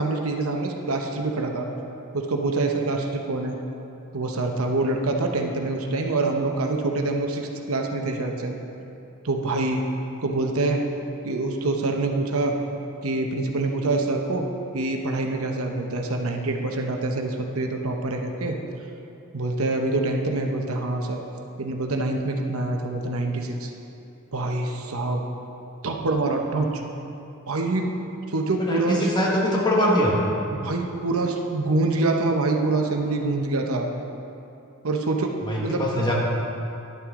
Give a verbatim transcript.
सामने स्टेज के सामने क्लास टीचर भी खड़ा था, तो उसको पूछा इस क्लास टीचर कौन है, तो वो सर था। वो लड़का था टेंथ में उस टाइम, और हम लोग काफ़ी छोटे थे, हम लोग सिक्स क्लास में थे शायद से। तो भाई को बोलते हैं कि उस तो सर ने पूछा कि प्रिंसिपल ने पूछा सर को कि पढ़ाई में कैसा होता है। सर नाइन्टी एट परसेंट आता है सर इस वक्त, ये तो टॉपर है करके बोलते हैं। अभी तो टेंथ में, बोलते हैं हाँ सर। इन्हें बोलते नाइन्थ में कितना आया था, बोलते नाइन्टी सिक्स। भाई साहब थप्पड़ मारा टच। भाई सोचो थप्पड़ मार दिया भाई, पूरा गूंज गया था भाई, पूरा असेंबली गूंज गया था। और सोचो भाई मतलब